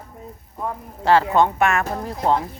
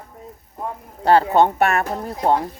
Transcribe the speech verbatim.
ตลาดของปลาเพิ่นมีของ